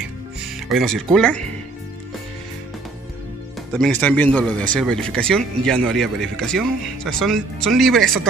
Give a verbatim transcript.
Hoy no circula. También están viendo lo de hacer verificación. Ya no haría verificación. O sea, son, son libres totalmente.